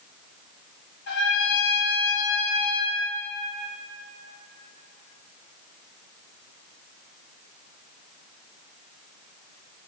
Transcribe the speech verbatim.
(no speech)